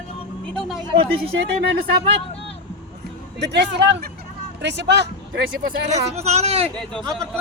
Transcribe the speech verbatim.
Oh, seventeen minus apat. Di trece lang. trece pa. trece pa sana. trece pa sana eh.